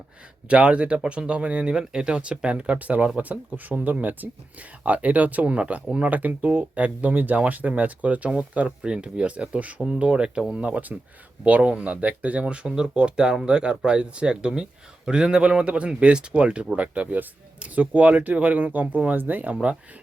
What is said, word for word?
যার যেটা পছন্দ হবে নিয়ে নেবেন। এটা হচ্ছে প্যান্ট কাট সালোয়ার পাচ্ছেন, খুব সুন্দর ম্যাচিং। আর এটা হচ্ছে ওড়নাটা, ওড়নাটা কিন্তু একদমই জামার সাথে ম্যাচ করে চমৎকার প্রিন্ট ভিউয়ার্স, এত সুন্দর একটা ওড়না পাচ্ছেন, বড় ওড়না, দেখতে যেমন সুন্দর, পরতে আরামদায়ক, আর প্রাইস হচ্ছে একদমই রিজনেবলের মধ্যে পাচ্ছেন, বেস্ট কোয়ালিটির প্রোডাক্টটা ভিউয়ার্স। সো কোয়ালিটির ব্যাপারে কোনো কম্প্রোমাইজ নেই, আমরা